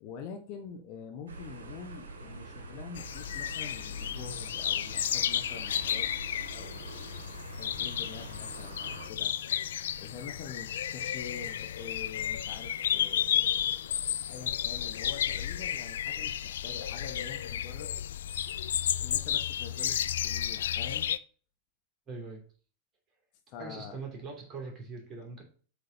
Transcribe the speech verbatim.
ولكن آه، ممكن نقول إن شغلها مفيهوش مثلا جهد أو بيحتاج مثلا مهارات أو تنظيم دماغ مثلا أو كده، زي مثلا كاشير، آه، مش عارف، آه، أيا كان اللي هو تقريبا يعني حاجة مش محتاجة حاجة، اللي هي أنت مجرد إن أنت بس تنزله في السرير، فاهم؟ ايوه ايوه، ف حاجه سيستماتيك لو بتتكرر كتير كده ممكن.